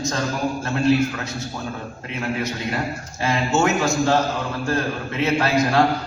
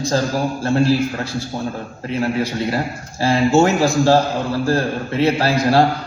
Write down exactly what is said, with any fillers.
சாருக்கும் lemon leaf ப்ரொடக்ஷன்ஸ்க்கும் என்னோட பெரிய நன்றியை சொல்லிக்கிறேன். அண்ட் கோவிந்த் வசந்தா அவர் வந்து ஒரு பெரிய தேங்க்ஸ். ஏன்னா